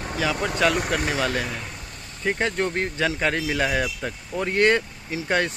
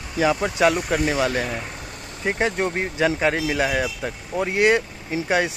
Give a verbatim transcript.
यहाँ पर चालू करने वाले हैं। ठीक है, जो भी जानकारी मिला है अब तक। और ये इनका इस